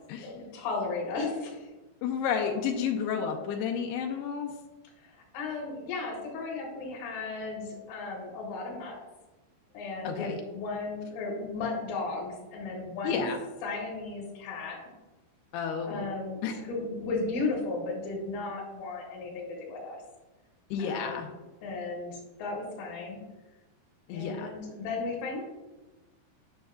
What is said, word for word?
tolerate us. Right. Did you grow up with any animals? Um, yeah, so growing up, we had um, a lot of mutts, and we had Okay. one, or mutt dogs, and then one Yeah. Siamese cat Oh. um, who was beautiful but did not want anything to do with us. Um, Yeah. and that was fine. Yeah. And then we finally